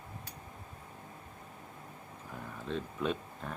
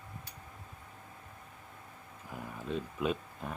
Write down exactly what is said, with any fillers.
ลื่นปลึกนะ